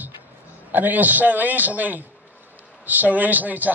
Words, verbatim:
And it is so easily, so easily to